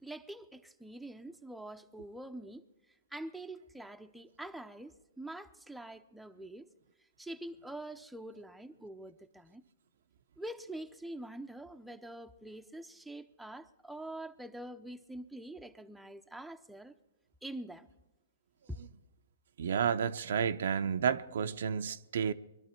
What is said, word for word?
letting experience wash over me until clarity arrives, much like the waves shaping a shoreline over the time. Which makes me wonder whether places shape us or whether we simply recognize ourselves in them. Yeah, that's right. And that question stayed